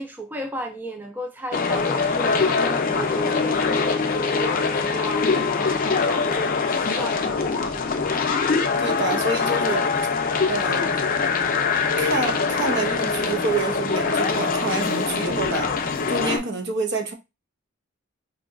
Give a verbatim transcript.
基础绘画你也能够参与。对，所以就是看看的日剧或者是连剧，看完什么剧以后呢，中间可能就会再重